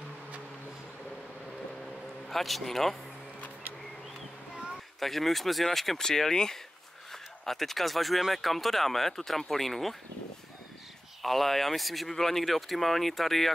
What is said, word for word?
Hační, no. Takže my už jsme s Jonáškem přijeli a teďka zvažujeme, kam to dáme, tu trampolínu. Ale já myslím, že by byla někde optimální tady